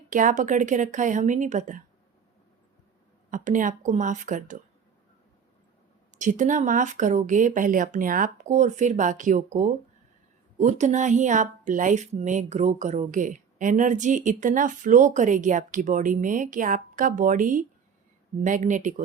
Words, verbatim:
क्या पकड़ के रखा है हमें नहीं पता। अपने आप को माफ़ कर दो। जितना माफ़ करोगे पहले अपने आप को और फिर बाकियों को, उतना ही आप लाइफ में ग्रो करोगे। एनर्जी इतना फ्लो करेगी आपकी बॉडी में कि आपका बॉडी मैग्नेटिक हो